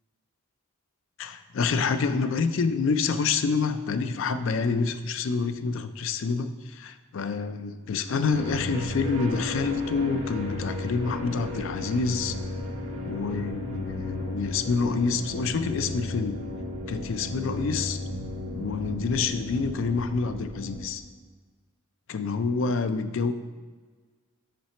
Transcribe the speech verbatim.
اخر حاجه، انا بقالي كتير نفسي اخش سينما، بقالي في حبه يعني نفسي اخش سينما، بقالي كتير ما دخلتش السينما. ب- بس انا اخر فيلم دخلته كان بتاع كريم محمود عبد العزيز و... وياسمين رئيس، بس أنا مش فاكر اسم الفيلم. كانت ياسمين رئيس ودينا الشربيني وكريم محمود عبد العزيز. كان هو متجوز.